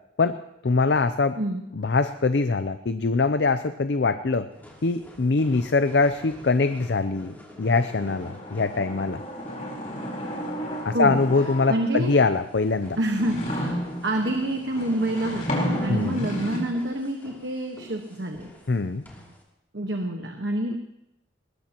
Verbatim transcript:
पण तुम्हाला असा हं. भास कधी झाला, की जीवनामध्ये असं कधी वाटलं, की मी निसर्गाशी कनेक्ट झाली ह्या क्षणाला, ह्या टाईमाला? हो. असा अनुभव तुम्हाला म्हणजे कधी आला पहिल्यांदा? आधी मी इथे मुंबईला होते आणि मग हं, लग्नानंतर मी तिथे शिफ्ट झाले, हं. जम्मूला आणि